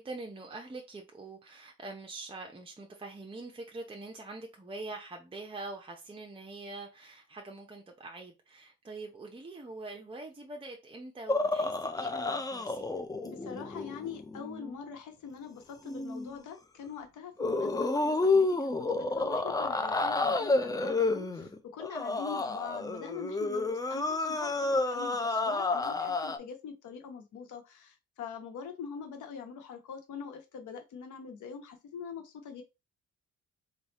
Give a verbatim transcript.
جدًا إنه أهلِك يبقوا آآ مش ع مش متفهمين فكرة إن أنتِ عندِك هواية حاباها وحاسين إن هي حاجة ممكن تبقى عيب. طيب قولي لي هو الهواية دي بدأت إمتى وبتحسي بإيه لمّا بتمارسيها؟ بصراحة يعني أول مرّة أحس إن أنا اتبسطت بالموضوع ده، كان وقتها في مناسبة واحدة صاحبتي كانت خطوبتها وإحنا كنا بنحب نغيّر جو، وكنا قاعدين مع بعض بدأنا إن إحنا نرقص، أنا ما كنتش باعرف أرقص أوي بس واضح إن أنا باحرك بجسمي بطريقة مضبوطة، فمجرد ما هُم بدأوا يعملوا حركات وأنا وقفت بدأت إن أنا أعمل زيّهم، حسيت إن أنا مبسوطة جدًا.